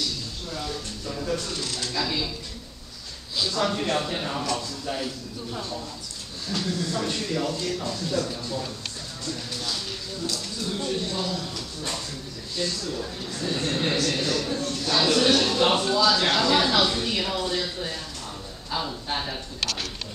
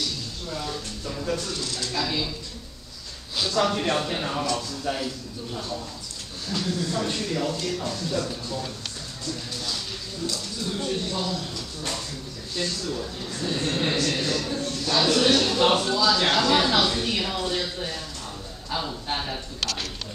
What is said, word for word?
对啊，怎么个自主学习？就上去聊天，然后老师在一直补充。上去聊天，老师在补充。自主学习吗？先自我提示。老师，老师，他们老师以后就这样好了，啊，我大家不考虑。